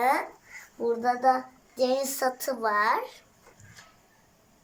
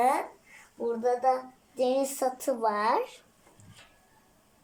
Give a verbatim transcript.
Burada da deniz atı var.